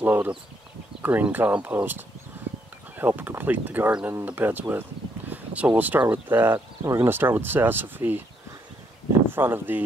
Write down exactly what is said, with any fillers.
load of green compost to help complete the garden and the beds with. So we'll start with that. We're going to start with sassafras in front of the